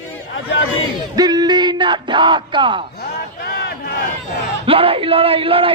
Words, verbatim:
দিল্লি না ঢাকা, লড়াই লড়াই লড়াই।